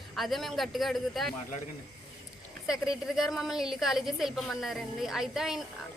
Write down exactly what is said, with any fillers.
అదే మేము గట్టిగా అడిగితే సెక్రటరీ గారు మమ్మల్ని ఇల్లు ఖాళీ చేసి వెళ్ళిపోమన్నారండి. అయితే ఆయన